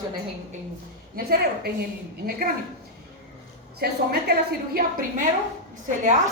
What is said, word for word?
En, en, en el cerebro, en el, en el cráneo. Se somete a la cirugía, primero se le hace